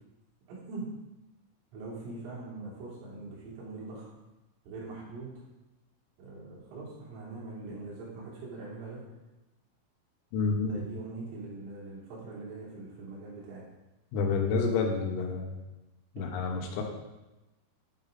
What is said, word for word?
لو في فعلا فرصة إن يبقى في تمويل ضخم غير محدود، آه، خلاص إحنا هنعمل إنجازات محدش يقدر يعملها غيرنا. ده مم. دي أمنيتي لل- للفترة اللي جاية في في المجال بتاعي. ده بالنسبة ل- على مستوى